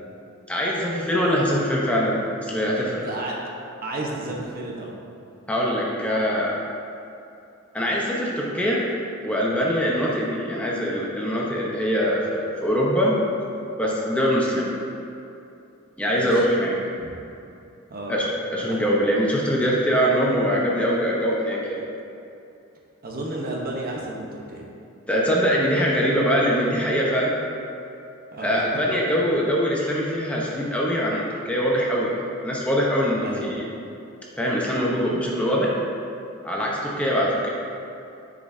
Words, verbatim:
عايز اسافر فين ولا هسافر فين فعلا؟ اصل هتفرق. لا ع- عايز تسافر فين الاول؟ هقول لك آه، انا عايز اسافر تركيا والبانيا، المناطق دي يعني، عايز المناطق اللي هي في في اوروبا، بس دول مسلمه، يعني عايز ماشي. اروح هناك. اه. أش- اشوف الجو، لان شفت فيديوهات كتير عنهم وعجبني قوي الجو هناك يعني. اظن ان البانيا احسن من تركيا. تصدق ان دي حاجه غريبه بقى، لان دي حقيقه فعلا. اه. آه، البانيا الجو الجو الاسلامي فيها شديد قوي عن تركيا، واضح قوي. الناس واضح قوي ان ايوه. في، فاهم، الاسلام موجود بشكل واضح، على عكس تركيا بقى. تركيا